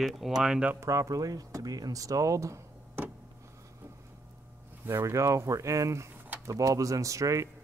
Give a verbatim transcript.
it lined up properly to be installed. There we go, we're in. The bulb is in straight.